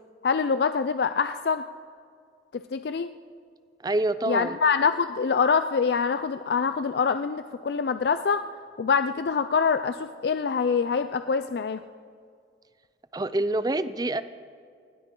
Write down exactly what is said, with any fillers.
هل اللغات هتبقى احسن تفتكري؟ ايوه طبعا. يعني هناخد الاراء في يعني هناخد هناخد الاراء منك في كل مدرسه، وبعد كده هقرر اشوف ايه اللي هي... هيبقى كويس معاهم. اللغات دي